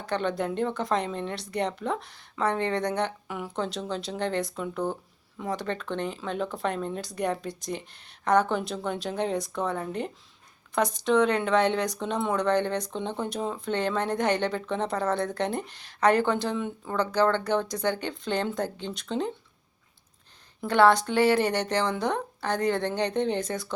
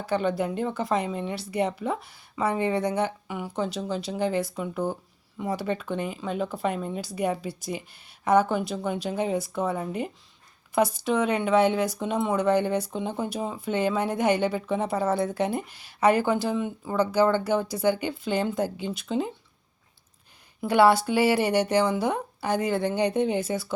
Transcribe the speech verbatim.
అక్కర్లేదండి. ఒక five minutes గ్యాప్లో మనం ఈ విధంగా కొంచెం కొంచెంగా వేసుకుంటూ మూత పెట్టుకుని మళ్ళీ ఒక ఫైవ్ మినిట్స్ గ్యాప్ ఇచ్చి అలా కొంచెం కొంచెంగా వేసుకోవాలండి. ఫస్ట్ రెండు వాయిలు వేసుకున్నా మూడు వాయిలు వేసుకున్నా కొంచెం ఫ్లేమ్ అనేది హైలో పెట్టుకున్నా పర్వాలేదు, కానీ అవి కొంచెం ఉడగ్గా ఉడగ్గా వచ్చేసరికి ఫ్లేమ్ తగ్గించుకుని ఇంకా లాస్ట్ లేయర్ ఏదైతే ఉందో అది ఈ విధంగా అయితే వేసేసుకోవాలి.